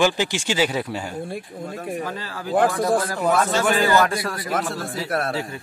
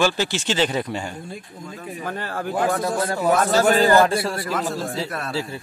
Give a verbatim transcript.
Level पे किसकी देखरेख में है? उन्हीं उन्हीं के अभी वार्ड सदस्य मतलब देख रेख